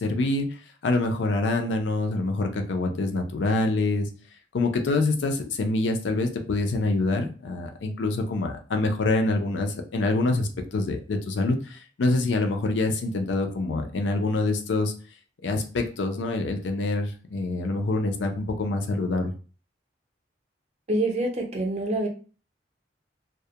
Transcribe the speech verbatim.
servir, a lo mejor arándanos, a lo mejor cacahuates naturales, como que todas estas semillas tal vez te pudiesen ayudar a incluso como a a mejorar en algunas en algunos aspectos de de tu salud. No sé si a lo mejor ya has intentado como en alguno de estos aspectos, ¿no? El el tener, eh, a lo mejor un snack un poco más saludable. Oye, fíjate que no lo había